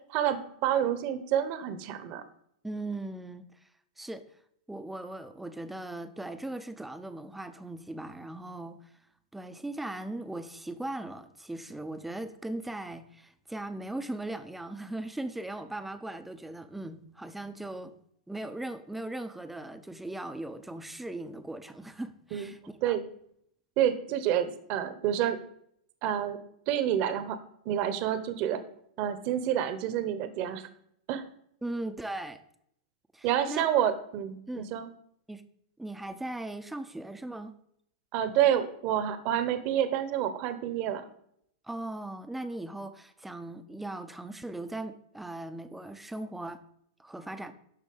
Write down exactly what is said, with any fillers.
他的包容性真的很强的。嗯，是我我我我觉得对，这个是主要的文化冲击吧。然后对新西兰我习惯了，其实我觉得跟在家没有什么两样，甚至连我爸妈过来都觉得，嗯，好像就没有任没有任何的，就是要有这种适应的过程。嗯，对对，就觉得呃，比如说呃，对于你来的话，你来说就觉得呃，新西兰就是你的家。嗯，对。然后那像我，嗯，你嗯，说。你你还在上学是吗？呃，对，我还我还没毕业，但是我快毕业了。哦，那你以后想要尝试留在呃美国生活和发展？